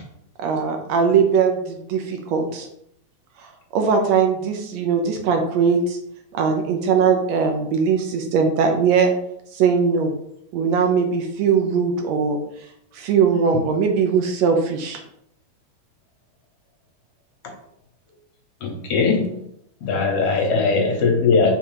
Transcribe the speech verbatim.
uh, are labeled difficult. Over time, this you know this can create an internal um, belief system that where saying no will now maybe feel rude or feel wrong or maybe even selfish. Okay, that I, I totally agree.